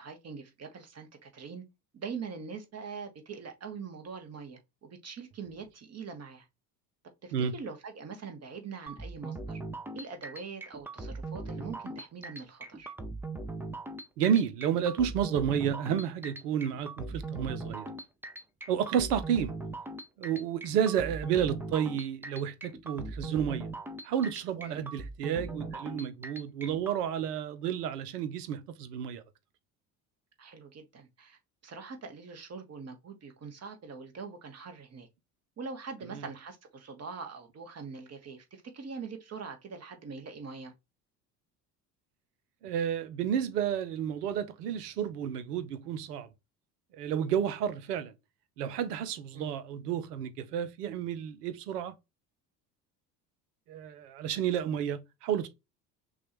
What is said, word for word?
hiking في جبل سانت كاترين دايما الناس بقى بتقلق قوي من موضوع المية وبتشيل كميات تقيلة معاها. طب إمم. تفتكر لو فجأة مثلا بعدنا عن أي مصدر، إيه الأدوات أو التصرفات اللي ممكن تحمينا من الخطر؟ جميل، لو ما لقيتوش مصدر مَيّة أهم حاجة يكون معاكم فلتر مَيّة صغير أو أقراص تعقيم و وإزازة قابلة للطَّي لو احتجتوا تخزّنوا مَيّة. حاولوا تشربوا على قد الاحتياج وتقللوا المجهود ودوّروا على ظِل علشان الجسم يحتفظ بالمَيّة أكتر. حلو جدا. بصراحة تقليل الشرب والمجهود بيكون صعب لو الجو كان حر هناك، ولو حد تمام. مثلا حس بصداع أو دوخة من الجفاف تفتكر يعمل إيه بسرعة كده لحد ما يلاقي مية؟ آآ بالنسبة للموضوع ده تقليل الشرب والمجهود بيكون صعب، آآ لو الجو حَر فعلًا. لو حد حَس مم. بصداع أو دوخة من الجفاف يعمل إيه بسرعة آآ علشان يلاقوا مَيّة؟ حاولوا ت